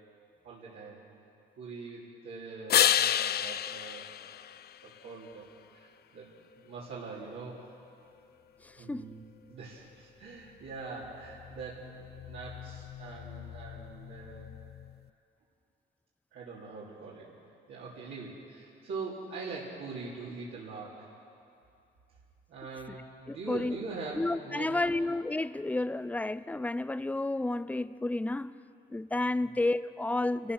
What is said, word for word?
all the time. Puri with uh, that uh, what called uh, that masala, you know. Mm, yeah, that nuts and and uh, I don't know how to call it. Yeah, okay, leave it. So I like puri to eat a lot. And Exactly. do you Puri. do you have No, do you whenever have you eat, you're right. Whenever you want to eat puri, na, then take all the